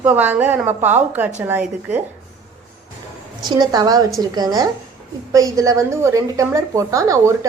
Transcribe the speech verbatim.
இப்போ வாங்க நம்ம பாவு காய்ச்சலாம். இதுக்கு சின்ன தவா வச்சுருக்கேங்க. இப்போ இதில் வந்து ஒரு ரெண்டு டம்ளர் போட்டோம். நான் ஒரு